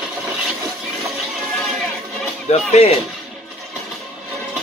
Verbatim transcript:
The fin.